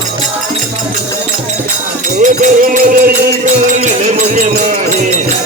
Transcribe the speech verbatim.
मुझे